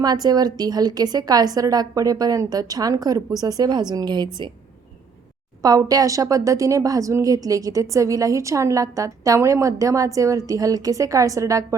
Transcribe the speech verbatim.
माचेवरती हलकेसे काळसर डाग पडेपर्यंत छान खरपूस असे भाजून घ्यायचे. पावटे अशा पद्धतीने भाजून घेतले की ते चवीलाही छान लागतात. त्यामुळे मध्यम आचेवरती हलकेसे काळसर डाग